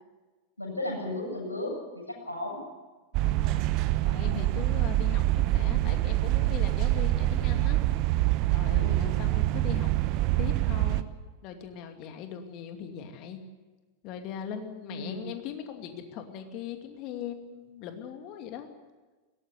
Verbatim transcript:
Mình cứ làm từng bước từng bước thì chắc ổn. Còn em thì cứ ờ, đi học trước đã, tại vì em cũng muốn đi làm giáo viên dạy tiếng Anh á, rồi ờ, xong cứ đi học tiếp thôi, rồi chừng nào dạy được nhiều thì dạy, rồi đi, à, lên mạng em kiếm mấy công việc dịch thuật này kia kiếm thêm lụm lúa vậy đó.